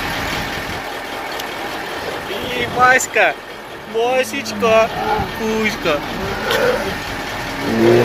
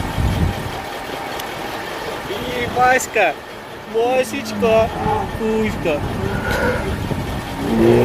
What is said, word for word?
И Васька, Васечка, Кузька.